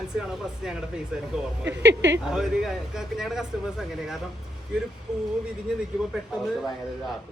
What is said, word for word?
First ഞങ്ങളുടെ face ആയിരിക്കും ഓർമ്മ ഞങ്ങളുടെ കസ്റ്റമേഴ്സ് അങ്ങനെ. കാരണം ഈ ഒരു പൂ വിരിഞ്ഞ് നിൽക്കുമ്പോ പെട്ടെന്ന്